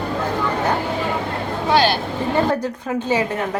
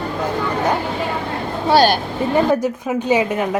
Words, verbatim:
പിന്നെ budget friendly ആയിട്ട് കണ്ട